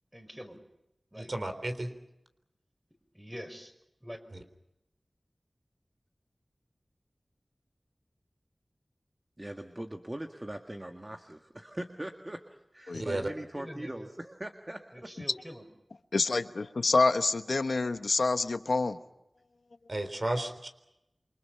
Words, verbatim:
You Like, talking about uh, Fifty? yes, like, Yeah, the bu- the bullets for that thing are massive. It's like Yeah, the, mini hit a nigga torpedoes. and still kill him. It's like it's the size. It's the damn near the size of your palm. hey, trust